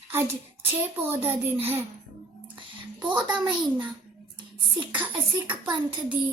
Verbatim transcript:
ਅੱਜ ਛੇ ਪੋਹ ਦਾ ਦਿਨ ਹੈ। ਪੋਹ ਦਾ ਮਹੀਨਾ ਸਿੱਖ ਸਿੱਖ ਪੰਥ ਦੀ